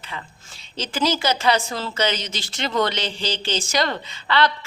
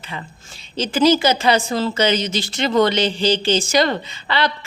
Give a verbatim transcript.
था। इतनी कथा सुनकर युधिष्ठिर बोले, हे केशव, आप